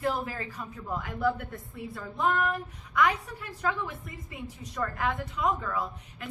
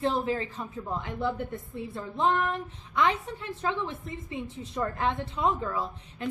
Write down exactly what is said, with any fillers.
still very comfortable. I love that the sleeves are long. I sometimes struggle with sleeves being too short as a tall girl, and